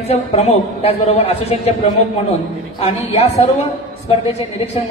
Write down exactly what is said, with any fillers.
प्रमुख त्याचबरोबर असोसिएशनचे प्रमुख म्हणून आणि या सर्व स्पर्धेचे निरीक्षण